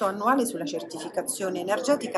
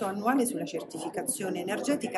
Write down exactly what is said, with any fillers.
annuale sulla certificazione energetica